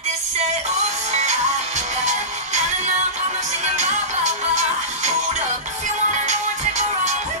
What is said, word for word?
Hold up, if you wanna know and take a ride.